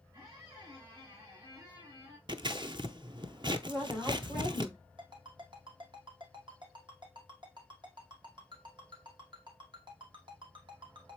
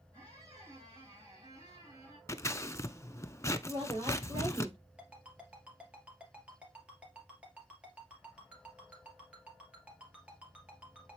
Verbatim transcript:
Rather like rain.